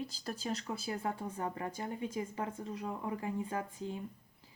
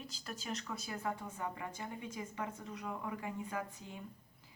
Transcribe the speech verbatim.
to ciężko się za to zabrać, ale wiecie, jest bardzo dużo organizacji